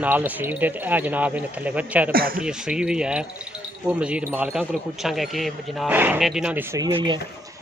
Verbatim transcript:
नाल नसीब दे ए जनाब इन्हें थले बच्चा तो बाकी सूई भी है वो मजीद मालकां को पुछांगे कि जनाब किन्ने दिनां दी सूई हुई है।